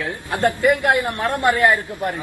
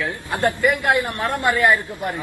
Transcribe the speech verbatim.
அந்த தேங்காயில மரமறையா இருக்கு பாருங்க.